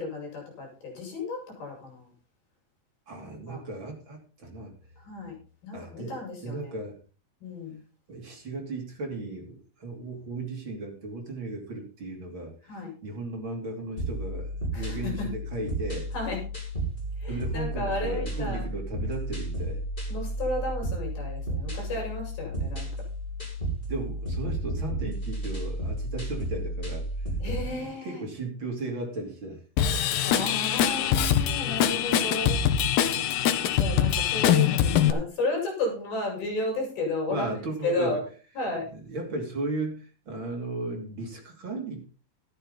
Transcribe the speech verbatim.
が出たとかって地震だったからかな。ああ、なんかあったな。はい。なんか出たんですよね。なんか、うん、しちがついつかに大地震があって大津波が来るっていうのが、はい、日本の漫画家の人が予言書で書いて、はい、なんかあれみたい。ためらってるみたい。ノストラダムスみたいですね。昔ありましたよね、なんか。でもその人 さんてんいちいち を当てた人みたいだから、えー、結構信憑性があったりして。それはちょっとまあ微妙ですけど、まあ、ですけど、はい、やっぱりそういうあのリスク管理